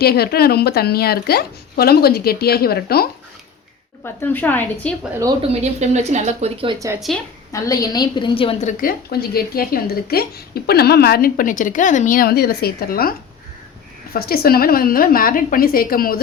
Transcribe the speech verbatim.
கெட்டியாகி வரட்டும். ரொம்ப தண்ணியாக இருக்குது, குழம்பு கொஞ்சம் கெட்டியாகி வரட்டும். ஒரு பத்து நிமிஷம் ஆகிடுச்சு. லோ டு மீடியம் ஃப்ளேமில் வச்சு நல்லா கொதிக்க வச்சாச்சு. நல்ல எண்ணெயும் பிரிஞ்சு வந்திருக்கு, கொஞ்சம் கெட்டியாகி வந்திருக்கு. இப்போ நம்ம மேரினேட் பண்ணி வச்சுருக்க அந்த மீனை வந்து இதில் சேர்த்துடலாம். ஃபஸ்ட்டே சொன்ன மாதிரி நம்ம இந்த மாதிரி மேரினேட் பண்ணி சேர்க்கும் போது